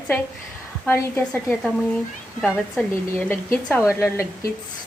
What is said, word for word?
आहे आणि त्यासाठी आता मी गावात चाललेली आहे. लगेच आवरलं, लगेच